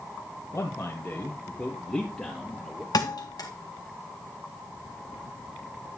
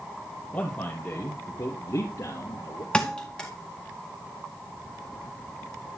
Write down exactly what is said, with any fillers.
One fine day, the boat leaped down a